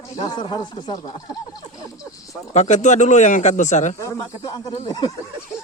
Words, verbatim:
Dasar harus besar, Pak. Pak Ketua dulu yang angkat besar. Pak Ketua angkat dulu.